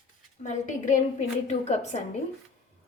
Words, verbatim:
Multigrain పిండి two cups అండి.